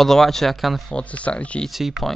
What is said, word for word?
Although actually I can afford to stack the G two point